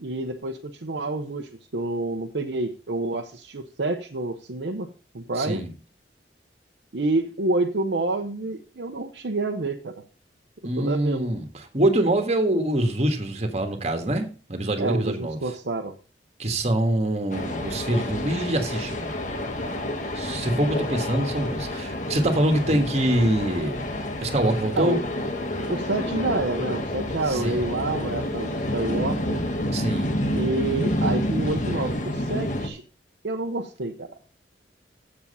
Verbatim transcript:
e depois continuar os últimos, que eu não peguei. Eu assisti o sete no cinema, no Prime. Sim. E o oito e o nove eu não cheguei a ver, cara. Eu tô devendo. Hum. O oito e o nove é o- os últimos que você fala, no caso, né? O episódio um É, e o os episódio últimos que nove. lançaram. Que são os filhos do... Ih, assiste. Se for o que eu tô pensando, são os. Você tá falando que tem que. O Skywalker Não, voltou? o sete já é, né? O sete já é o Sim, Rey lá, o Skywalker. sim. E aí o oito e o nove. O sete eu não gostei, cara.